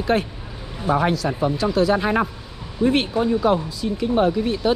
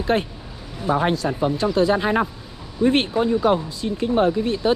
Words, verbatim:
cây bảo hành sản phẩm trong thời gian hai năm. Quý vị có nhu cầu xin kính mời quý vị tới